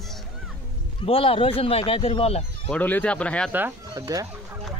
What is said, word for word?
बोला रोशन भाई काहीतरी बोला. वडोली होते आपण हे आता सध्या